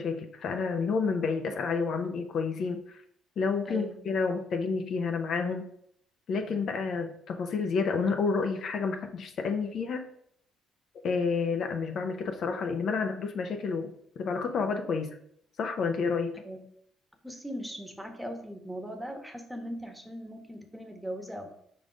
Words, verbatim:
مشاكل، فأنا اللي هو من بعيد أسأل عليهم عاملين إيه، كويسين، لو في أيوه. مشكلة ومحتاجينّي فيها أنا معاهم، لكن بقى تفاصيل زيادة أو إن أنا أقول رأيي في حاجة ما حدش سألني فيها، آآ لأ، مش باعمل كده بصراحة، لإن مانعة إن حدوث مشاكل وتبقى علاقتنا مع بعض كويسة، صح والّا أنتِ إيه رأيِك؟ آآ بُصّي، مش مش معاكِ أوي في الموضوع ده، حاسة إن أنتِ عشان ممكن تكوني متجوّزة أو